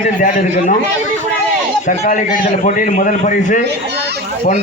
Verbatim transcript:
தேட்டருக்கணும் தற்காலிக கடிதல் போட்டியில் முதல் பரிசு